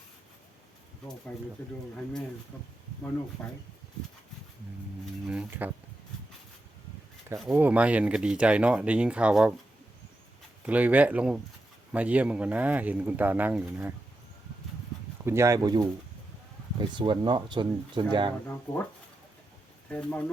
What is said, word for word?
เข้าไปมันจะดูให้แม่ครับบ้านนอกไปอืมครับก็โอ้มาเห็นก็ดีใจเนาะได้ยินข่าวว่าก็เลยแวะลงมาเยี่ยมมันก่อนนะเห็นคุณตานั่งอยู่นะคุณยายบ่อยู่ไปสวนเนาะสวนสวนยาง